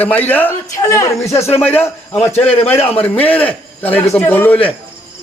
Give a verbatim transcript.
মাইরা আমার মিসেস রে মাইরা আমার ছেলে রে মাইরা আমার মেয়ে রে তারা এরকম করলো হইলে